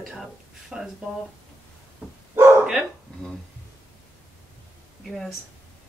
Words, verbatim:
Top fuzzball. Good? Mm-hmm. Give me this.